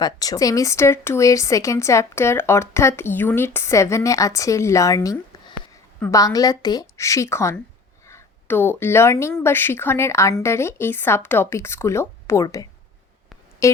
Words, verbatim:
পাচ্ছ। Semester two এর second chapter অর্থাৎ ইউনিট সেভেনে আছে লার্নিং, বাংলাতে শিখন। তো লার্নিং বা শিখনের আন্ডারে এই সাব টপিকসগুলো পড়বে।